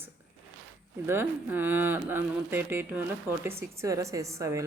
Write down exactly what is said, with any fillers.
ഇത് മറ്റേ eight to forty six വരെ സൈസ് അവൈലബിൾ